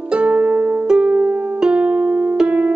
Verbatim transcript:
(no speech)